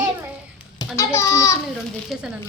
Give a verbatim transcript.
అందుకే చిన్న చిన్న రెండు తెచ్చేసాను.